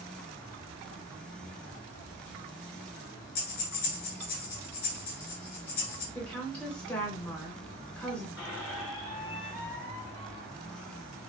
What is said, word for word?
The Countess Dagmar, cousin.